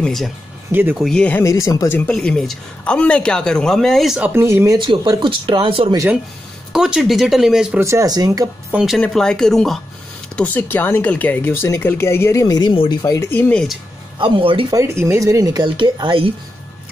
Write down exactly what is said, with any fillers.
Image है, ये देखो ये है मेरी सिंपल सिंपल इमेज। अब मैं क्या करूंगा, मैं इस अपनी इमेज के ऊपर कुछ ट्रांसफॉर्मेशन, कुछ डिजिटल इमेज प्रोसेसिंग का फंक्शन अप्लाई करूंगा, तो उससे क्या निकल के आएगी, उससे निकल के आएगी यार ये मेरी मॉडिफाइड इमेज। अब मॉडिफाइड इमेज मेरी निकल के आई,